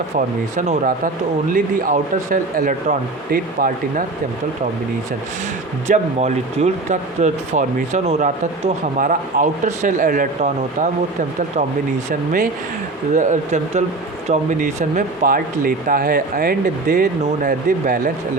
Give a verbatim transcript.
Formation हो रहा था तो only the outer cell electron take part in a chemical combination. जब मॉलिक्यूल का फॉर्मेशन हो रहा था तो हमारा आउटर सेल इलेक्ट्रॉन होता है वो केमिकल कॉम्बिनेशन में केमिकल कॉम्बिनेशन में पार्ट लेता है and they known as the balance